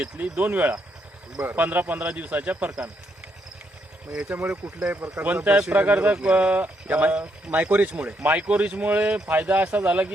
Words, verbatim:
घेतली दोन वेळा पंधरा पंधरा दिवसाच्या फरकाने। याच्यामुळे कुठल्याही प्रकारचा कोणत्याही प्रकारचा मायकोरिचमुळे मायकोरिचमुळे फायदा असा झाला की